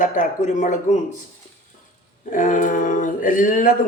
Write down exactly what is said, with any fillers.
തട്ട കുരുമുളകും എല്ലാതും